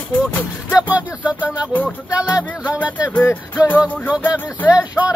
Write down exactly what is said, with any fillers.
Depois de Santana Agosto, televisão é T V. Ganhou no jogo, deve ser chorar.